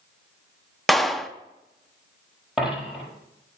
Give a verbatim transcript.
(no speech)